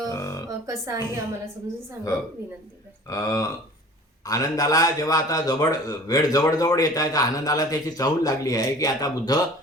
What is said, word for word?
अ, कसं आहे आम्हाला समजून सांगा विनंती करते. आनंदाला जेव्हा आता जवळ वेळ जवळ जवळ येत आहे तर आनंदाला त्याची चाहूल लागली आहे की आता बुद्ध